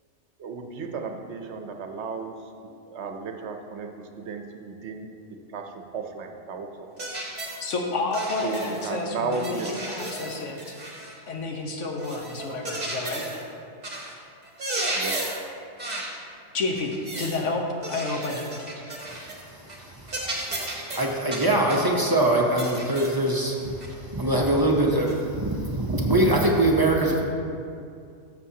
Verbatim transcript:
We built an application that allows um, lecturers to connect with students within the classroom offline, that works offline. So offline access so will be access it, and they can still work, is what I heard, is that right? J P, did that help? I hope I did. I, I, yeah, I think so. I, I, there, there's, I'm having a little bit of, we, I think we Americans